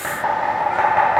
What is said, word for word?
you.